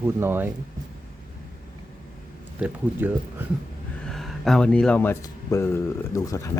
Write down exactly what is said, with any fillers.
พูดน้อยแต่พูดเยอะอ่าวันนี้เรามาเปิดดูสถาน